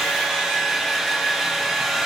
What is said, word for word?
(no speech)